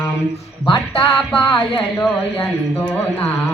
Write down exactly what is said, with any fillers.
బట్టాపాయలో యందోనా